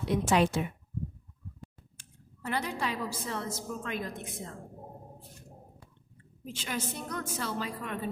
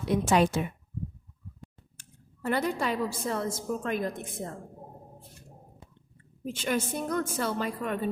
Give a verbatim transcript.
in titer. Another type of cell is prokaryotic cell, which are single-cell microorganisms